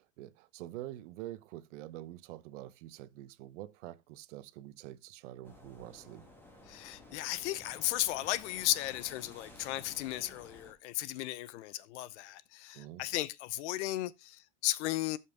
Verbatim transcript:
Yeah. So very, very quickly, I know we've talked about a few techniques, but what practical steps can we take to try to improve our sleep? Yeah, I think I, first of all, I like what you said in terms of like trying fifteen minutes earlier and fifty minute increments. I love that. I Mhm. think avoiding screen